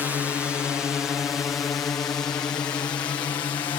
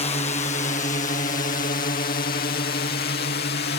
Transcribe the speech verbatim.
(no speech)